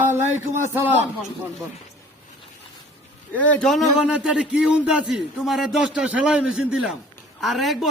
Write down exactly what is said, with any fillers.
ওয়ালাইকুম আসসালাম। এই জনগণের কি হুন্দাছি, তোমার দশটা সেলাই মেশিন দিলাম আর এক